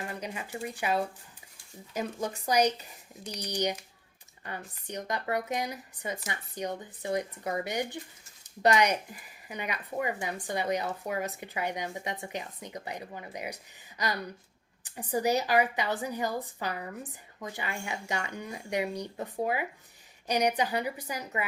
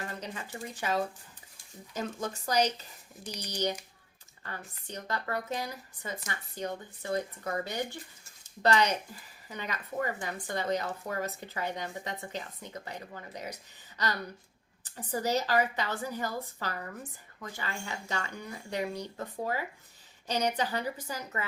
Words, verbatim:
I'm going to have to reach out. It looks like the um, seal got broken, so it's not sealed, so it's garbage. But, and I got four of them, so that way all four of us could try them, but that's okay. I'll sneak a bite of one of theirs. Um, so they are Thousand Hills Farms, which I have gotten their meat before, and it's one hundred percent grass.